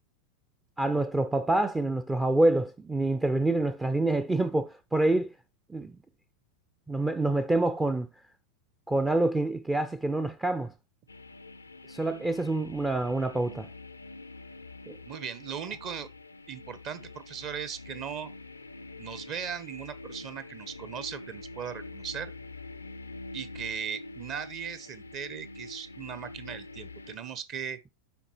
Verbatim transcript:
a nuestros papás y a nuestros abuelos, ni intervenir en nuestras líneas de tiempo. Por ahí nos, nos metemos con, con algo que, que hace que no nazcamos. Solo, esa es un, una, una pauta. Muy bien. Lo único importante, profesor, es que no nos vea ninguna persona que nos conoce o que nos pueda reconocer, y que nadie se entere que es una máquina del tiempo. Tenemos que